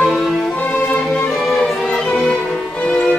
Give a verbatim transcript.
(no speech)